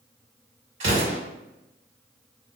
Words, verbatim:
(no speech)